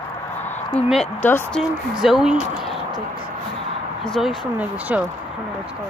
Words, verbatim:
We met Dustin, Zoe, Zoe from the show. I don't know what it's called.